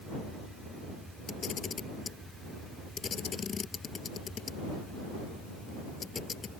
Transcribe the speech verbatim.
(no speech)